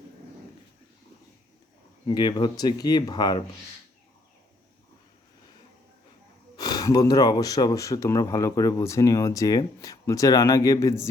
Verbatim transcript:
Gave হচ্ছে কি verb. বন্ধুরা অবশ্যই অবশ্যই তোমরা ভালো করে বুঝে নিও যে বলছে রানা গেভ